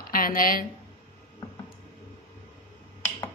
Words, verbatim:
and then